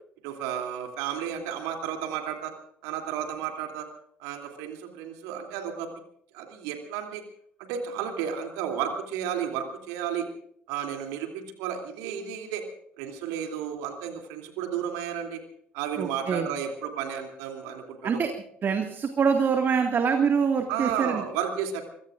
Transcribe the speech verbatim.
ఇటు ఫా ఫ్యామిలీ అంటే అమ్మ తర్వాత మాట్లాడతా, నాన్న తర్వాత మాట్లాడతా, ఆహ్, ఇంగ ఫ్రెండ్స్, ఫ్రెండ్స్ అంటే అదొక పిచ్ అది ఎట్లాంటి అంటే చాలా డే ఇంకా వర్క్ చేయాలి, వర్క్ చేయాలి. ఆహ్, నేను నిరూపించుకోవాలి. ఇదే, ఇదే, ఇదే. ఫ్రెండ్స్ లేదు. అంతా ఇంక ఫ్రెండ్స్ కూడా దూరమయ్యారండి. ఆ! వీడు ఓకే. మాట్లాడరా ఎప్పుడు పని అంతం అనుకుంటాడు. అంటే ఫ్రెండ్స్ కూడా దూరమయ్యేంతలాగా మీరు వర్క్ ఆ! చేసారండి. వర్క్ చేశారు.